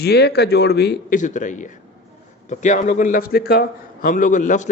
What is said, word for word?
ये का जोड़ भी इसी तरह ही है। तो क्या हम लोगों ने लफ्ज़ लिखा, हम लोगों ने लफ्ज़